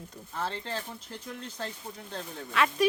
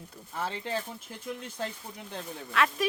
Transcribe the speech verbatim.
আর এটা এখন ছেচল্লিশ সাইজ পর্যন্ত अवेलेबल।